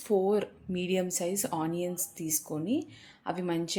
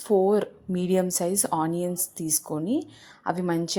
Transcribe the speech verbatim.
four medium size onions తీసుకొని అవి మంచిగా